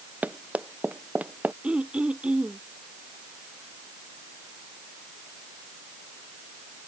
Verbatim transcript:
(no speech)